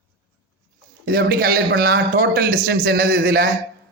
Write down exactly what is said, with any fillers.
இது எப்படி கால்குலேட் பண்ணலாம்? டோட்டல் டிஸ்டன்ஸ் என்னது இதில்?